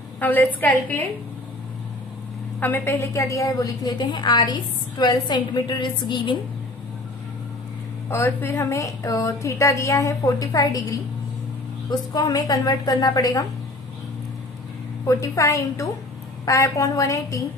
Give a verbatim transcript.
Now let's calculate. हमें पहले क्या दिया है वो लिख लेते हैं। Are is twelve centimetre is given, और फिर हमें थीटा दिया है फोर्टी फाइव डिग्री, उसको हमें कन्वर्ट करना पड़ेगा। Forty five into pi upon one eighty